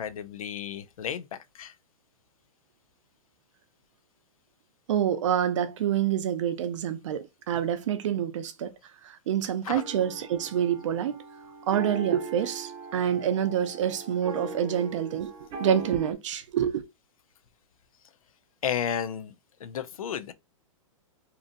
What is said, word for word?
incredibly laid back. Oh, uh, the queuing is a great example. I've definitely noticed that. In some cultures, it's very polite, orderly affairs, and in others, it's more of a gentle thing, gentle nudge. And the food.